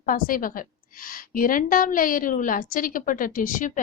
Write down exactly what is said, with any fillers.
பசை வகை. இரண்டாம் லேயரில் உள்ள அச்சடிக்கப்பட்ட டிஷ்யூ